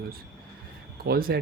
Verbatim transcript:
call set